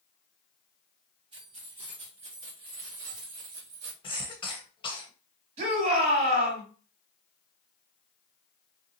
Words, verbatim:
To um